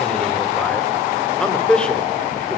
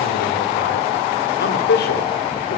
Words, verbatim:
Unofficial, the